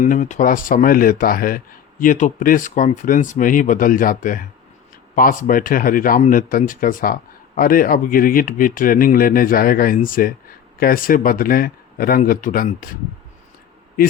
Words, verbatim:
में थोड़ा समय लेता है, ये तो प्रेस कॉन्फ्रेंस में ही बदल जाते हैं। पास बैठे हरिराम ने तंज कसा, अरे अब गिरगिट भी ट्रेनिंग लेने जाएगा इनसे, कैसे बदलें रंग तुरंत। इस